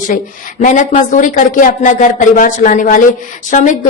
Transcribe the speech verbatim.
मेहनत मजदूरी करके अपना घर परिवार चलाने वाले श्रमिक